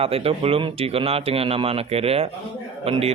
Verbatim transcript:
Saat itu belum dikenal dengan nama negara, pendiri